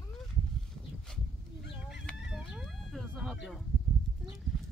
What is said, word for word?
Biraz daha diyor.